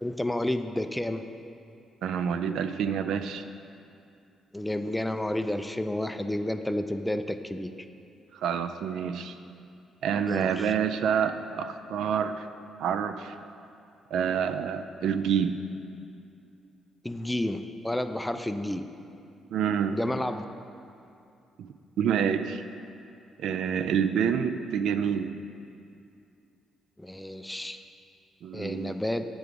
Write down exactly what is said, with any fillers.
انت مواليد كام؟ انا مواليد ألفين يا باشا. يبقى انا مواليد ألفين وواحد، يبقى انت اللي تبدأ، انت الكبير. خلاص ماشي. انا يا ماشي. باشا اختار حرف آه الجيم. الجيم، ولد بحرف الجيم. مم. جمال عبد. ماشي. آه البنت جميل. ماشي. آه، مم. نبات